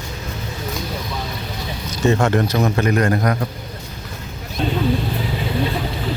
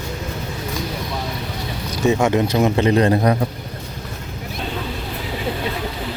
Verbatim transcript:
เดี๋ยวพาเดินชมกันไปเรื่อยๆนะครับ